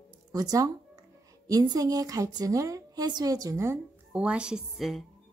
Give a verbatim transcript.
우정, 인생의 갈증을 해소해주는 오아시스.